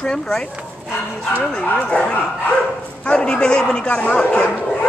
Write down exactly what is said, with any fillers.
trimmed, right? And he's really, really pretty. How did he behave when you got him out, Kim?